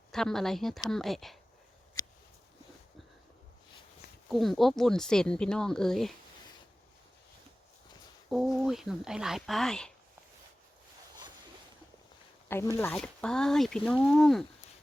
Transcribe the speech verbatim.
ทำอะไรให้ทำไอ้กุ้งอบวุ้นเส้นพี่น้องเอ๋ยโอ้ยนุ่นไอ้หลายไปไอ้มันหลายไปพี่น้อง